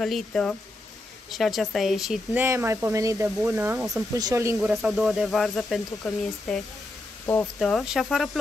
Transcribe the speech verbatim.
Solită. Și aceasta a ieșit nemaipomenit de bună. O să-mi pun și o lingură sau două de varză pentru că mi este poftă. Și afară